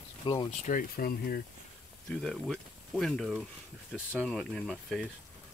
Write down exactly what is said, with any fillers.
It's blowing straight from here through that wi window. If the sun wasn't in my face,